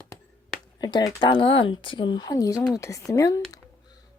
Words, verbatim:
일단 일단은 지금 한 이 정도 됐으면